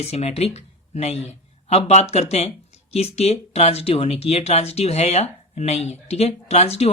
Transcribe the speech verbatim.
Symmetric नहीं है। अब बात करते हैं कि इसके ट्रांजिटिव होने की, ये ट्रांजिटिव है या नहीं है। ठीक है, ट्रांजिटिव